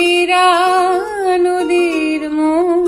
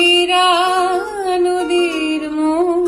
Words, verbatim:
নদীর